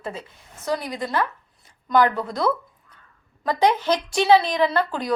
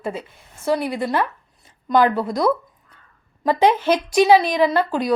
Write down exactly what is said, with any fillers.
So ನೀವು ಇದನ್ನು ಮಾಡಬಹುದು. ಮತ್ತು ಹೆಚ್ಚಿನ ನೀರನ್ನು ಕುಡಿಯೋದು